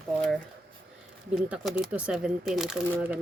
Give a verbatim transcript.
For binta ko dito seventeen itong mga ganito.